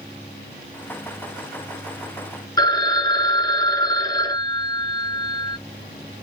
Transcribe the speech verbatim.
(no speech)